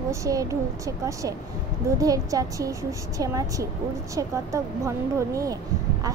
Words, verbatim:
বসে ঢুলছে কষে, দুধের চাছি শুষছে মাছি, উড়ছে কতক ভন ভনিয়ে।